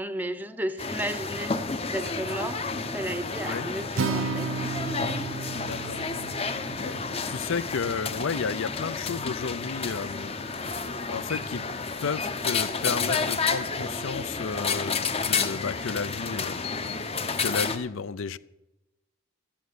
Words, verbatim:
Mais juste de s'imaginer d'être mort, ça l'a aidé à mieux se concentrer. Tu sais que, ouais, il y, y a plein de choses aujourd'hui euh, en fait, qui peuvent te permettre de prendre conscience euh, de, bah, que la vie, euh, que la vie, bon, déjà.